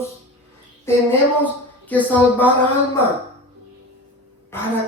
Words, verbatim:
tenemos que salvar almas para